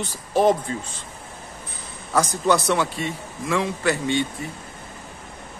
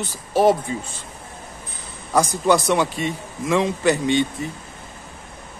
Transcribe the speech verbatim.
óbvios. A situação aqui não permite